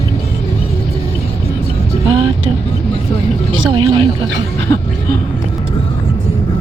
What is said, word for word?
ว้าวเจ้าสวยสวยให้ค่ะ